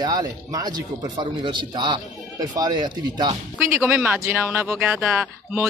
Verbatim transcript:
magico per fare università, per fare attività. Quindi come immagina un'avvocata moderna?